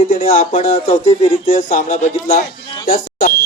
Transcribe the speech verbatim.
आपण चौथी फेरीत सामना बघितला त्या